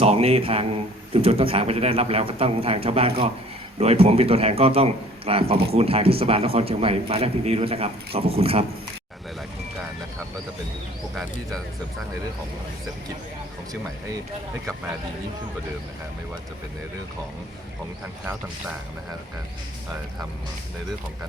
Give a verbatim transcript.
สองนี่ทางชุมชนต้นขามก็จะได้รับแล้วก็ต้องทางชาวบ้านก็โดยผมเป็นตัวแทนก็ต้องกราบขอบพระคุณทางเทศบาลนครเชียงใหม่มาณที่นี้ด้วยนะครับขอบพระคุณครับหลายๆโครงการนะครับก็จะเป็นโครงการที่จะเสริมสร้างในเรื่องของเศรษฐกิจของเชียงใหม่ให้ให้กลับมาดียิ่งขึ้นกว่าเดิมนะฮะไม่ว่าจะเป็นในเรื่องของของทางเท้าต่างๆนะฮะการทำในเรื่องของการ